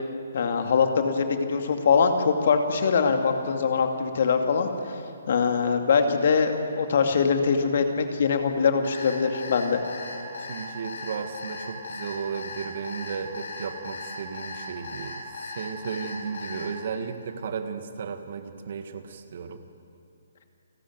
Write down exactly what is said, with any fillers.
e, halatların üzerinde gidiyorsun falan. Çok farklı şeyler hani baktığın zaman aktiviteler falan. E, belki de o tarz şeyleri tecrübe etmek yeni hobiler oluşturabilir bende. Türkiye turu aslında çok güzel olabilir. Benim de hep yapmak istediğim bir şeydi. Senin söylediğin gibi özellikle Karadeniz tarafına gitmeyi çok istiyorum.